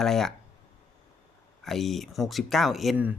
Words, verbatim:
อะไรอะไอหกสิบเก้าเอ็น